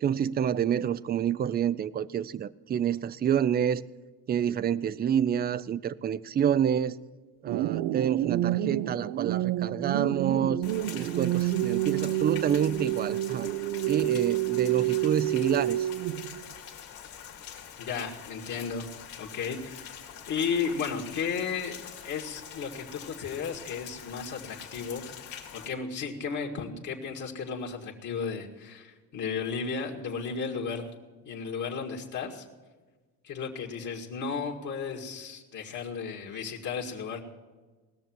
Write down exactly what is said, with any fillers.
que un sistema de metros común y corriente en cualquier ciudad. Tiene estaciones, tiene diferentes líneas, interconexiones, uh, tenemos una tarjeta a la cual la recargamos, descuentos estudiantiles, absolutamente igual, uh, y eh, de longitudes similares. Ya, entiendo, ok. Y bueno, ¿qué es lo que tú consideras que es más atractivo? ¿O qué, sí, ¿qué, me, qué piensas que es lo más atractivo de, de Bolivia, de Bolivia el lugar, y en el lugar donde estás? ¿Qué es lo que dices, no puedes dejar de visitar este lugar?